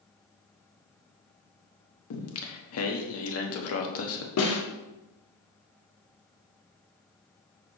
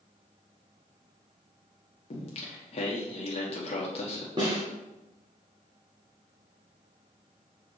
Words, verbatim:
Hej, jag gillar inte att prata så.